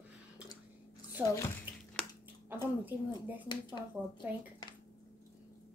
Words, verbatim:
So I'm gonna be taking this new phone for a prank.